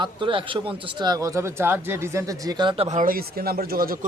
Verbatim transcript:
মাত্র একশো পঞ্চাশ টাকা গজ হবে। যার যে ডিজাইনটা যে কালারটা ভালো লাগে স্ক্রিন নাম্বার যোগাযোগ